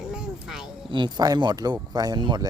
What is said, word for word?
ไม่ไฟอืมไฟหมดลูกไฟมันหมดแล้ว